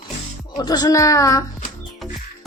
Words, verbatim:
ওঠো শোনা।